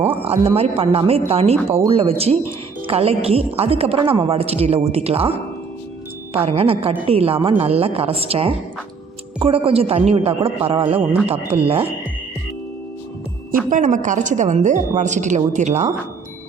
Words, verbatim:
அந்த மாதிரி பண்ணாமல் தனி பவுலில் வச்சு கலக்கி அதுக்கப்புறம் நம்ம வடைச்சட்டியில் ஊற்றிக்கலாம். பாருங்கள், நான் கட்டி இல்லாமல் நல்லா கரைச்சிட்டேன். கூட கொஞ்சம் தண்ணி விட்டால் கூட பரவாயில்ல, ஒன்றும் தப்பு இல்லை. இப்போ நம்ம கரைச்சதை வந்து வடைச்சட்டியில் ஊற்றிடலாம்.